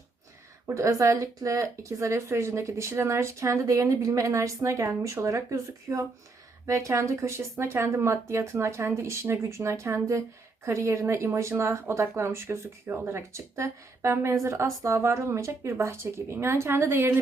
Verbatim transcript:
Burada özellikle ikiz alev sürecindeki dişil enerji kendi değerini bilme enerjisine gelmiş olarak gözüküyor. Ve kendi köşesine, kendi maddiyatına, kendi işine, gücüne, kendi kariyerine, imajına odaklanmış gözüküyor olarak çıktı. Ben benzeri asla var olmayacak bir bahçe gibiyim. Yani kendi değerini